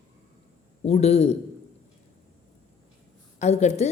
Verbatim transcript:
உடு. அதுக்கடுத்து